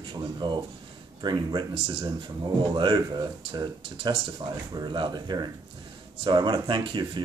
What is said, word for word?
which will involve bringing witnesses in from all over to, to testify if we're allowed a hearing. So I want to thank you for your